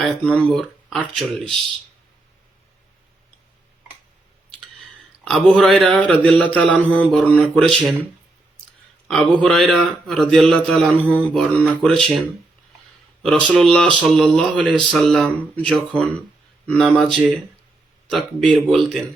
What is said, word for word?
আয়াত নম্বর আটচল্লিশ। আবু হুরায়রা রাদিয়াল্লাহু তাআলা আনহু বর্ণনা করেছেন আবু হুরায়রা রাদিয়াল্লাহু তাআলা আনহু বর্ণনা করেছেন রাসূলুল্লাহ সাল্লাল্লাহু আলাইহি সাল্লাম যখন নামাজে তাকবীর বলতেন